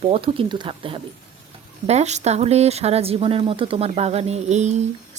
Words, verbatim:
পথও কিন্তু থাকতে হবে। ব্যাস, তাহলে সারা জীবনের মতো তোমার বাগানে এই